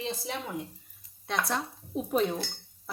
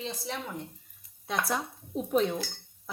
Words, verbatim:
असल्यामुळे त्याचा उपयोग